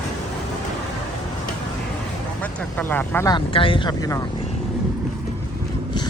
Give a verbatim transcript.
ออกมาจากตลาดมาร้านไก่ครับพี่น้อง